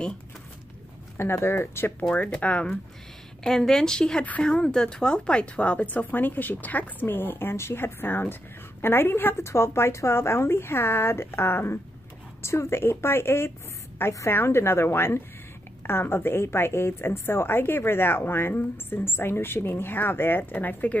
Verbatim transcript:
another chipboard. Um, and then she had found the twelve by twelve. It's so funny because she texted me and she had found, and I didn't have the twelve by twelve. I only had um, two of the eight by eights. I found another one um, of the eight by eights, and so I gave her that one since I knew she didn't have it, and I figured